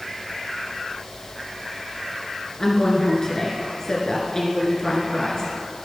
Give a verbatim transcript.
I'm going home today, said Beth, angrily trying to rise.